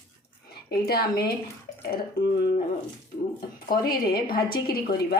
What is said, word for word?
एटा आमे करी रे भाजी किरी करिबा